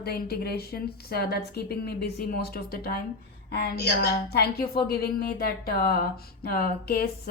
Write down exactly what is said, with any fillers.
the integrations uh, that's keeping me busy most of the time. And yeah, uh, thank you for giving me that uh, uh, case